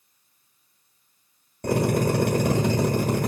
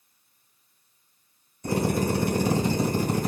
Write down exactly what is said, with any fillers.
(no speech)